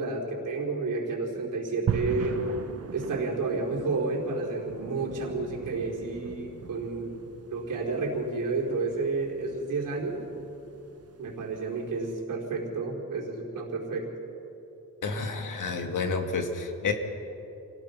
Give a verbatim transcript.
La edad que tengo, y aquí a los treinta y siete estaría todavía muy joven para hacer mucha música, y ahí sí, con lo que haya recogido de todos ese, esos diez años, me parece a mí que es perfecto, ese es un plan perfecto. Ay, bueno, pues